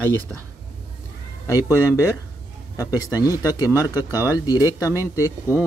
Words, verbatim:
Ahí está. Ahí pueden ver la pestañita que marca cabal directamente con